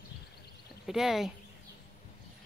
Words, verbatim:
every day.